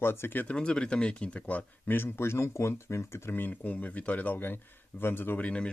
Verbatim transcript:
pode ser que vamos abrir também a quinta, claro. Mesmo que depois não conte, mesmo que termine com uma vitória de alguém, vamos a abrir na mesma.